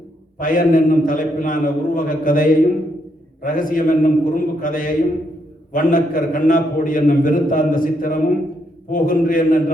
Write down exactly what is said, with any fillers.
பயன் என்னும் தலைப்பிலான உருவக கதையையும் ரகசியம் என்னும் குறும்பு கதையையும் வண்ணக்கர் கண்ணாப்போடி என்னும் விருத்தாந்த சித்திரமும் போகின்றேன் என்ற